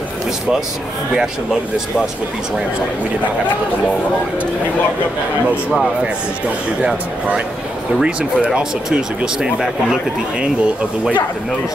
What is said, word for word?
This bus, we actually loaded this bus with these ramps on it. We did not have to put the lower on it. Most wow, factories don't do that. Yeah. All right. The reason for that also too is if you'll stand back and look at the angle of the way that the nose